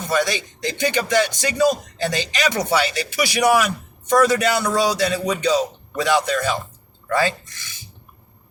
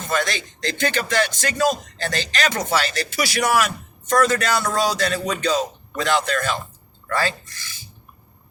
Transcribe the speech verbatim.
They, they pick up that signal and they amplify it. They push it on further down the road than it would go without their help, right?